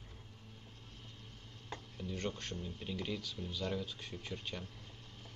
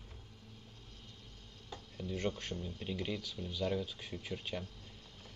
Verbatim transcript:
Движок еще, блин, перегреется, блин, взорвется к чертям.